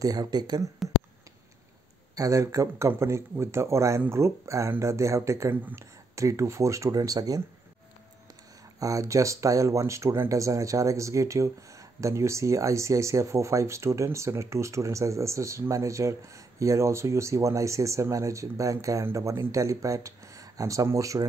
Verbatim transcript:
they have taken other co company with the Orion Group, and uh, they have taken three to four students again. Uh, Just Dial, one student as an H R executive. Then you see I C I C I four five students, you know, two students as assistant manager. Here also you see one I C I C I manager bank and one IntelliPat, and some more students